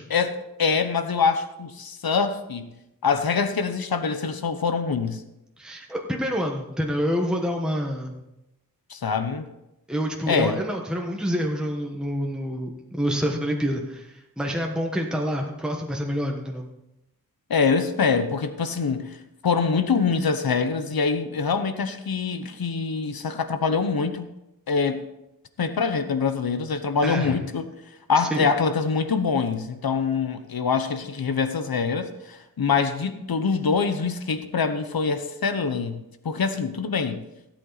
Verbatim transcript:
É, é, mas eu acho que o surf, as regras que eles estabeleceram só foram ruins, Primeiro ano, entendeu? Eu vou dar uma. sabe? Eu, tipo, eu, eu- É, não, tiveram muitos erros no, no, no, no surf da Olimpíada. Mas já é bom que ele tá lá, o próximo vai ser melhor, entendeu? é, eu espero, porque, tipo assim, foram muito ruins as regras, e aí eu realmente acho que, que isso atrapalhou muito, é, principalmente pra gente, né, brasileiros, atrapalhou É, muito a ter sim. atletas muito bons. Então, eu acho que eles têm que rever essas regras, mas de todos os dois, o skate pra mim foi excelente, porque assim, tudo bem.